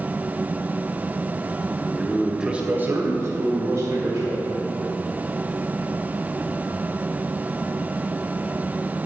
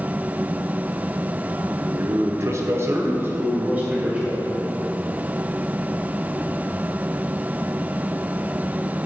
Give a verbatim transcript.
You trespassers who must take a check.